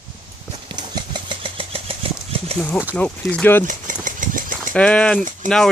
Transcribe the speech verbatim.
Nope, nope, he's good. And now we